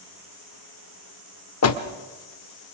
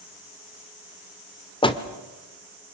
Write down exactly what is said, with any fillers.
(no speech)